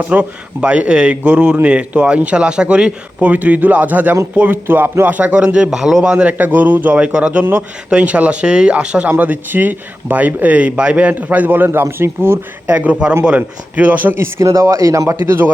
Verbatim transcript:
মাত্র বাই গরুর নিয়ে। তো ইনশাল্লাহ আশা করি পবিত্র ঈদুল আজহা যেমন পবিত্র, আপনিও আশা করেন যে ভালো মানের একটা গরু জবাই করার জন্য। তো ইনশাল্লাহ সেই আশ্বাস আমরা দিচ্ছি ভাই এই বাই বাই এন্টারপ্রাইজ বলেন, রামসিংপুর অ্যাগ্রো ফার্ম বলেন। প্রিয় দর্শক, স্ক্রিনে দেওয়া এই নাম্বারটিতে যোগাযোগ